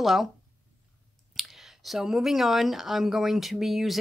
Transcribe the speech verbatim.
below. So moving on, I'm going to be using